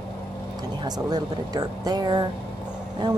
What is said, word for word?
And he has a little bit of dirt there. And